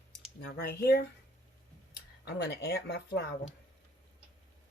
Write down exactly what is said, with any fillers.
Now right here, I'm going to add my flour.